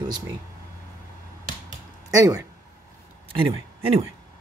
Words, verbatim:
It was me. Anyway, anyway, anyway.